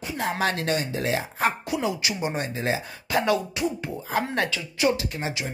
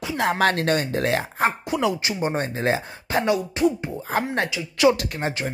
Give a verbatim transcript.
hakuna amani inayoendelea, hakuna uchumba unaoendelea, pana utupu, hamna chochote kinachoendelea.